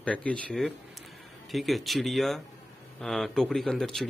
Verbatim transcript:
Package है, ठीक है। चिड़िया, टोकरी के अंदर चिड़िया